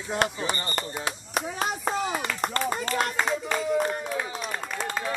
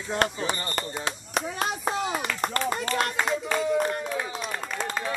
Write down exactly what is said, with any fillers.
Good hustle. Good hustle, guys. Good hustle. Good job, Good job, Anthony.